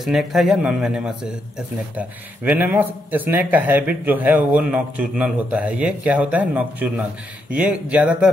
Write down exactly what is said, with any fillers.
Snake था या non venomous snake था। वेनेमस स्नेक का हैबिट जो है वो नॉकटर्नल होता है। ये क्या होता है? नॉकटर्नल। ये ज्यादातर